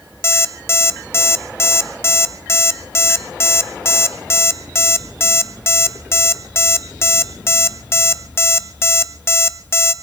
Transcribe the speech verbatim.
(no speech)